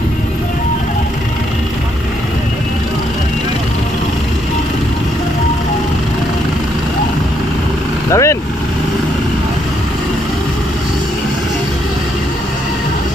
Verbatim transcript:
Lawin.